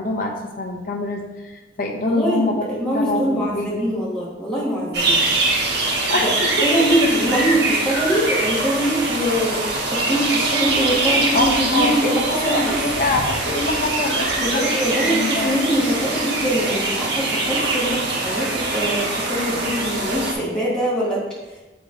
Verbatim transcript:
عندهم اساسا كاميرز فيقدروا والله هم الماميز دول يتابعوا معذبين، والله والله معذبين. هي دي بتتكلم تشتغلي شغلك وتقييم الشغل وتقييم الشغل ولا حاجه ولا حاجه لدرجه لدرجه ان انت مش هتقدري حتى تفكري في نفسك اباده ولا